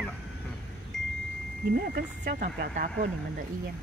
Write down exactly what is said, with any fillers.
你没有跟校长表达过你们的意愿？